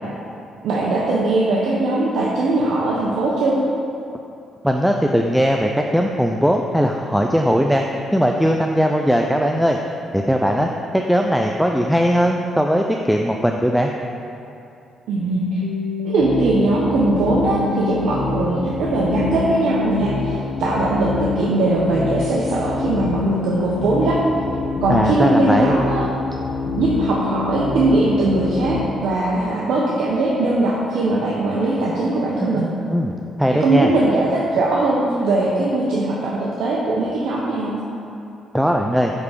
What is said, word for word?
Bạn đã từng nghe về các nhóm tài chính nhỏ ở thành phố chưa? Mình á, thì từng nghe về các nhóm hùng vốn hay là hội chơi hụi nè, nhưng mà chưa tham gia bao giờ cả bạn ơi. Thì theo bạn á, các nhóm này có gì hay hơn so với tiết kiệm một mình vậy bạn? Ừm, thì nhóm cùng vốn đó thì giúp mọi người rất là gắn kết với nhau nè, tạo động lực tiết kiệm đều và dễ xoay sở khi mà mọi người cần nguồn vốn lắm. Còn À ra thiên là viên vậy. nhóm á, giúp học hỏi kinh nghiệm từ người khác và hả, bớt cái cảm giác đơn độc khi mà bạn quản lý tài chính của bản thân mình. Ừm, hay Bạn đó có muốn mình nha. giải thích rõ hơn về cái quy trình hoạt động thực tế của mấy cái nhóm này không? Có bạn ơi,